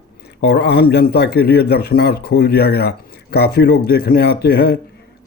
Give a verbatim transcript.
और आम जनता के लिए दर्शनार्थ खोल दिया गया। काफ़ी लोग देखने आते हैं।